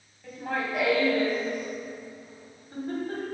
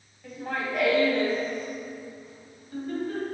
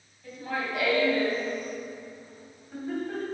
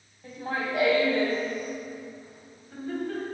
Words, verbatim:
It's my alias.